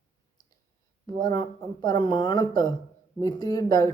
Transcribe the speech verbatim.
ਪਰਮਾਣਤ ਮਿਤੀ ਡਾਇਟ